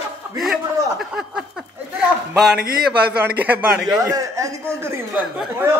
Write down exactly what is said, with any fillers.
बन गई बस बन के बन गई।